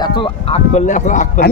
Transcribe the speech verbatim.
এত আগ করলে এত আগ করলে